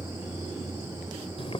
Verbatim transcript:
(no speech)